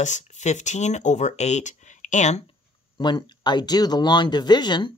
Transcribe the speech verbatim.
fifteen over eight. And when I do the long division,